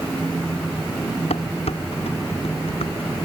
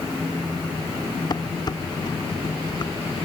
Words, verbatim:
(no speech)